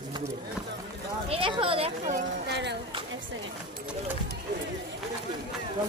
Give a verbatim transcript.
দেখো দেখো দাঁড়াও এক সেকেন্ড